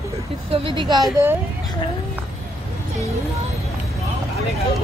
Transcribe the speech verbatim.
इसको भी दिखा दो।